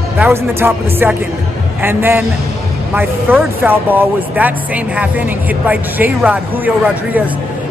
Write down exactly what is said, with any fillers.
That was in the top of the second. And then my third foul ball was that same half inning hit by J-Rod, Julio Rodriguez,